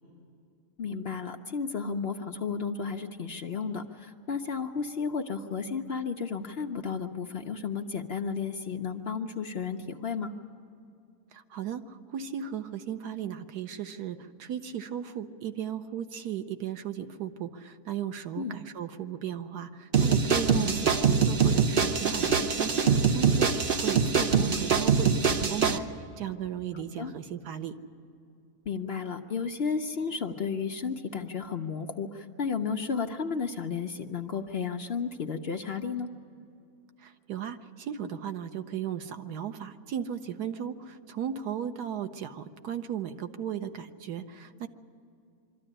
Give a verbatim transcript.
明白了，镜子和模仿错误动作还是挺实用的。那像呼吸或者核心发力这种看不到的部分，有什么简单的练习能帮助学员体会吗？好的，呼吸和核心发力呢，可以试试吹气收腹，一边呼气一边收紧腹部，那用手感受腹部变化。那也可以用小动作或者是平板支撑，让腹部和腰部有紧绷感，这样更容易理解核心发力。明白了，有些新手对于身体感觉很模糊，那有没有适合他们的小练习，能够培养身体的觉察力呢？有啊，新手的话呢，就可以用扫描法，静坐几分钟，从头到脚关注每个部位的感觉。那